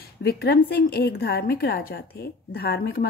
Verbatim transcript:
विक्रम सिंह एक धार्मिक राजा थे। धार्मिक